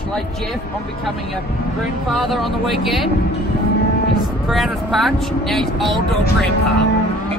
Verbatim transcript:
Like Jeff, I'm becoming a grandfather on the weekend. He's proud as punch. Now he's old dog grandpa.